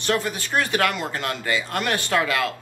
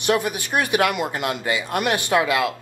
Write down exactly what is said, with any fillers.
So for the screws that I'm working on today, I'm going to start out